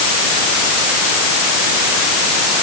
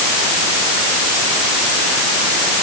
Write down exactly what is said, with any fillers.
(no speech)